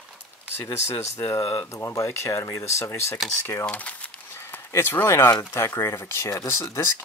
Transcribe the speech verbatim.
See, this is the the one by Academy, the seventy-second scale. It's really not that great of a kit. This is this